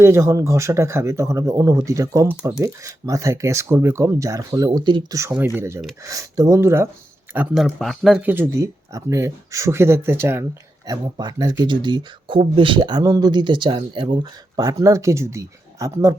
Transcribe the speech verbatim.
যখন ঘষাটা খাবে তখন আপনি অনুভূতিটা কম পাবে, মাথায় ক্যাচ করবে কম, যার ফলে অতিরিক্ত সময় বেড়ে যাবে। তো বন্ধুরা, আপনার পার্টনারকে যদি আপনি সুখে দেখতে চান এবং পার্টনারকে যদি খুব বেশি আনন্দ দিতে চান এবং পার্টনারকে যদি আপনার